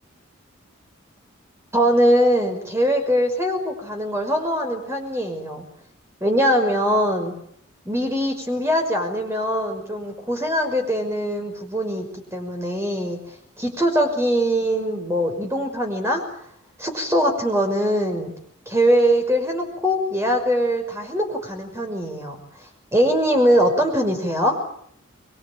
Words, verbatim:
저는 계획을 세우고 가는 걸 선호하는 편이에요. 왜냐하면 미리 준비하지 않으면 좀 고생하게 되는 부분이 있기 때문에 기초적인 뭐 이동편이나 숙소 같은 거는 계획을 해놓고 예약을 다 해놓고 가는 편이에요. A님은 어떤 편이세요?